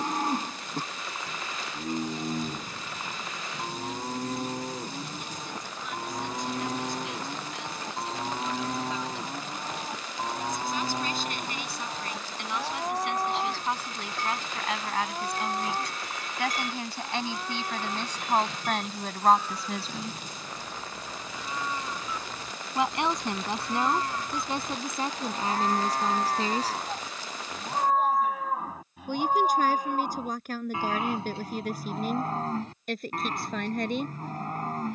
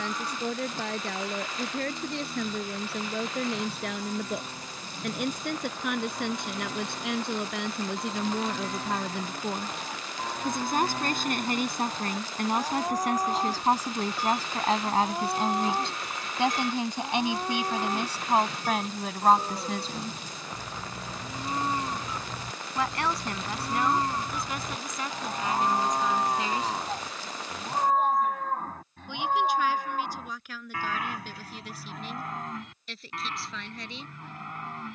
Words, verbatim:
fence guarded by Dowler repaired to the assembly rooms and wrote their names down in the book, an instance of condescension at which Angela Bantam was even more overpowered than before. His exasperation at Hetty's sufferings, and also at the sense that she was possibly thrust forever out of his own reach, deafened him to any plea for the miscalled friend who had wrought this misery. What ails him, dost know? Disgust at the suffering, Alvin was downstairs. Will you contrive for me to walk out in the garden a bit with you this evening? If it keeps fine, Hetty?